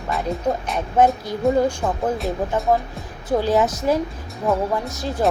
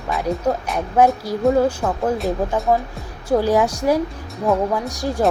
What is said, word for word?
পারে। তো একবার কি হলো, সকল দেবতাগণ চলে আসলেন ভগবান শ্রী